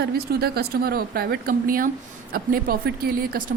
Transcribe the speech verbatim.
service to the customer और private कंपनियां अपने प्रॉफिट के लिए कस्टमर